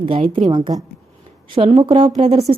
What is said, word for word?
గాయత్రి వంక. షణ్ముఖరావు ప్రదర్శిస్తున్న